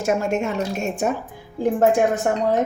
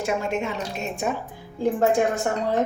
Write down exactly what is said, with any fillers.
त्याच्यामध्ये घालून घ्यायचा. लिंबाच्या रसामुळे